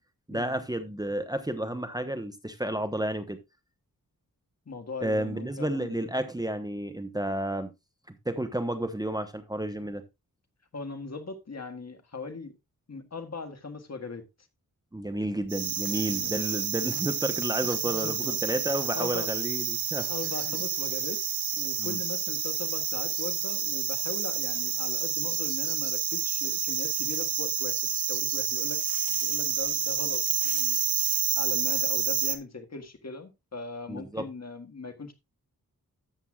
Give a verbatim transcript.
ده افيد افيد واهم حاجه لاستشفاء العضله يعني وكده. موضوع أم، البروتين بالنسبه ل- فعلا. للاكل يعني انت بتاكل كام وجبه في اليوم عشان حوار الجيم ده؟ هو انا مظبط يعني حوالي من اربع لخمس وجبات. جميل جدا، جميل. ده ال... ده ال- ده التارجت اللي عايز اوصله له. انا باكل ثلاثه وبحاول اربع اخليه اربع خمس وجبات، وكل مم. مثلا ثلاث اربع ساعات وجبه، وبحاول يعني على قد ما اقدر ان انا ما اركزش كميات كبيره في وقت واحد في توقيت واحد. يقول لك بيقول لك ده ده غلط يعني على المعده، او ده بيعمل زي كرش كده، بالظبط. فممكن ما يكونش